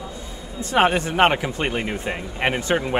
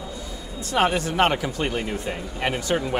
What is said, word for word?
It's not, this is not a completely new thing, and in certain ways